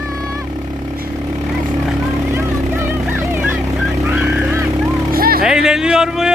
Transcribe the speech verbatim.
Eğleniyor muyuz?